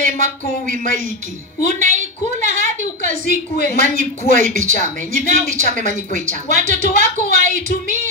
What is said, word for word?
Makowi maiki. Unaikula hadi ukazikwe. Manyikwe ibichame. Nyipindi chame manyikwe chame. Watoto wako waitumie.